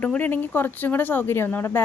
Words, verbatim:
കൂടി ഉണ്ടെങ്കിൽ കുറച്ചും കൂടെ സൗകര്യമാവും. നമ്മുടെ